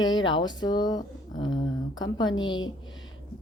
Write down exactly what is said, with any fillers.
라오스 어, 컴퍼니